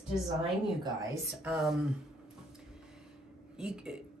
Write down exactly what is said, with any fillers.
design, you guys. Um, you,